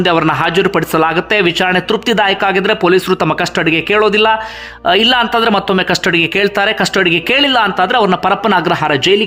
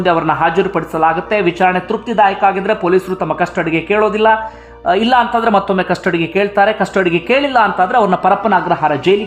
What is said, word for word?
ಅವರನ್ನ ಹಾಜರುಪಡಿಸಲಾಗುತ್ತೆ. ವಿಚಾರಣೆ ತೃಪ್ತಿದಾಯಕ ಆಗಿದ್ರೆ ಪೊಲೀಸರು ತಮ್ಮ ಕಸ್ಟಡಿಗೆ ಕೇಳೋದಿಲ್ಲ, ಇಲ್ಲ ಅಂತಂದ್ರೆ ಮತ್ತೊಮ್ಮೆ ಕಸ್ಟಡಿಗೆ ಕೇಳ್ತಾರೆ. ಕಸ್ಟಡಿಗೆ ಕೇಳಿಲ್ಲ ಅಂತಂದ್ರೆ ಅವ್ರನ್ನ ಪರಪ್ಪನ ಅಗ್ರಹಾರ ಜೈಲಿಗೆ